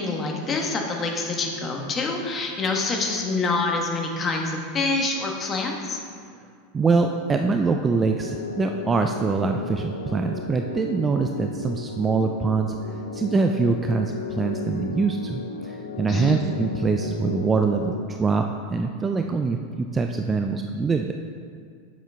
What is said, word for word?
like this at the lakes that you go to, you know, such as not as many kinds of fish or plants? Well, at my local lakes, there are still a lot of fish and plants, but I did notice that some smaller ponds seem to have fewer kinds of plants than they used to. And I have Mhm. seen places where the water level dropped and it felt like only a few types of animals could live there.